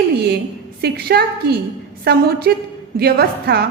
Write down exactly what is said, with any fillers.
लिए शिक्षा की समुचित व्यवस्था